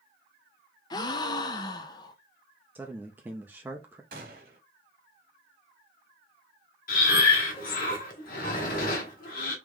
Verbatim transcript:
Suddenly came the sharp crack.